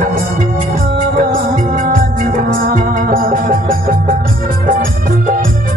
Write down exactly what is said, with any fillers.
(no speech)